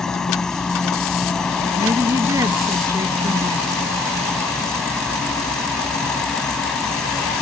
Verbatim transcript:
Maybe he did, said Tristram.